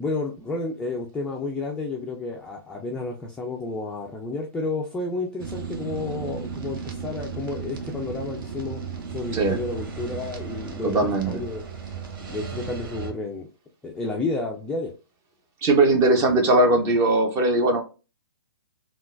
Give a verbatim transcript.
Bueno, Roland, es un tema muy grande, yo creo que a- apenas lo alcanzamos como a rasguñar, pero fue muy interesante como, como empezar a, como este panorama que hicimos sobre la Sí, historia de la cultura y los distintos totalmente. cambios, los distintos cambios que ocurren en, en la vida diaria. Siempre es interesante charlar contigo, Freddy. Bueno,